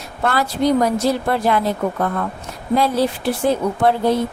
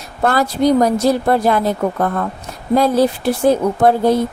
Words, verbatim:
पांचवी मंजिल पर जाने को कहा। मैं लिफ्ट से ऊपर गई।